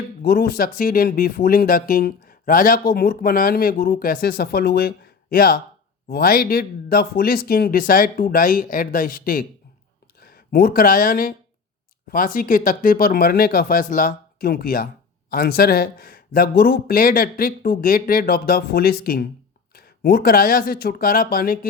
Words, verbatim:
Guru succeed in बीफूलिंग the king, राजा को मूर्ख बनाने में गुरु कैसे सफल हुए, या why did the foolish king decide to die at the stake, मूर्ख राजा ने फांसी के तख्ते पर मरने का फैसला क्यों किया। आंसर है the Guru played a trick to get rid of the foolish king, मूर्ख राजा से छुटकारा पाने के